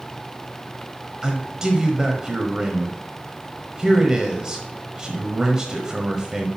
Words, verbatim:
I give you back your ring. Here it is. She wrenched it from her finger.